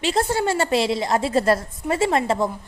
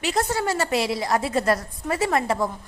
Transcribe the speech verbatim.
വികസനം എന്ന പേരിൽ അധികൃതർ സ്മൃതി മണ്ഡപം